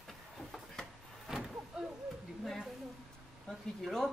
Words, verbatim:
Di mana? Masih jero?